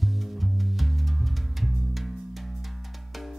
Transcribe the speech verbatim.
(no speech)